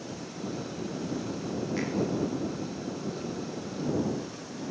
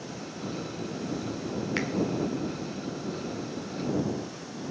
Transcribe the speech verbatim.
(no speech)